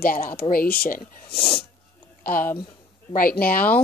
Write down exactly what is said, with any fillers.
that operation. Um, right now,